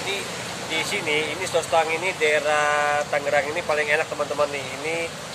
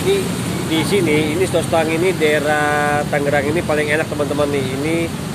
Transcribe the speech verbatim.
Ini di sini, ini sos tahu ini daerah Tangerang ini paling enak teman-teman nih. Ini